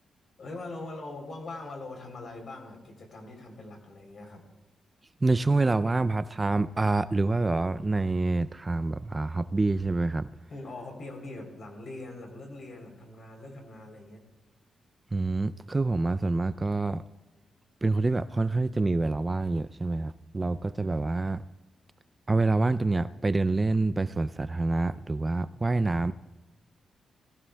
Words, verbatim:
เอ้ยวาโลวาโลว่างๆวาโลทำอะไรบ้างอะกิจกรรมที่ทำเป็นหลักอะไรเงี้ยครับในช่วงเวลาว่างพาร์ทไทม์อ่าหรือว่าแบบว่าในทางแบบอ่าฮ็อบบี้ใช่ไหมครับอืมอ๋อเขาเปียมีแบบหลังเรียนหลังเลิกเรียนหลังทำงานเลิกทำงานอะไรเงี้ยอืมคือผมมาส่วนมากก็เป็นคนที่แบบค่อนข้างที่จะมีเวลาว่างเยอะใช่ไหมครับเราก็จะแบบว่าเอาเวลาว่างตรงเนี้ยไปเดินเล่นไปสวนสาธารณะหรือว่าว่ายน้ำ